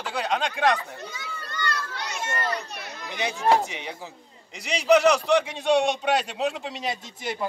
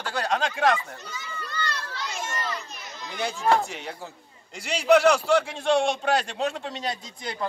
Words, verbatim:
Она красная. Поменяйте детей. Я говорю, извините, пожалуйста, кто организовывал праздник? Можно поменять детей?